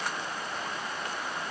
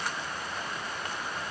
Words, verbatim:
(no speech)